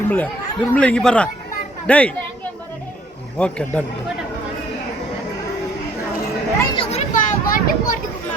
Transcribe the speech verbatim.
நிர்மலா நிர்மலா இங்கே பாரு டேய் ஓகே டன்